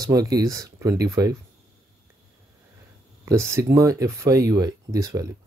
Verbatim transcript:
plasma key is twenty-five plus sigma Fi ui, this value.